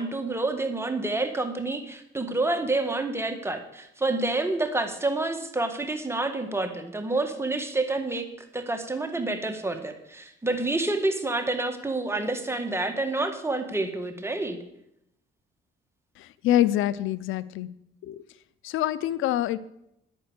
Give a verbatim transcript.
to grow, they want their company to grow, and they want their cut. For them, the customer's profit is not important. The more foolish they can make the customer, the better for them. But we should be smart enough to understand that and not fall prey to it, right? Yeah, exactly, exactly. So I think uh, it